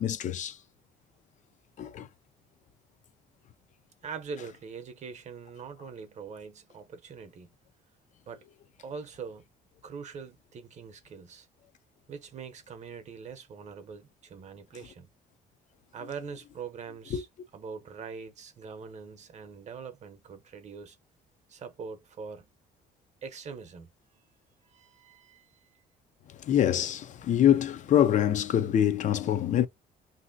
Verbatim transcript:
mistress. Absolutely. Education not only provides opportunity, but also crucial thinking skills, which makes community less vulnerable to manipulation. Awareness programs about rights, governance, and development could reduce support for extremism. Yes, youth programs could be transformative